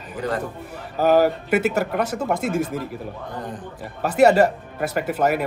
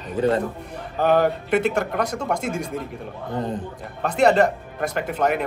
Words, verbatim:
Kritik terkeras itu pasti diri sendiri gitu loh. Hmm. Ya, pasti ada perspektif lain ya.